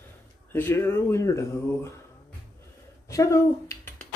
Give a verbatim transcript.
Here's your weirdo. Shadow.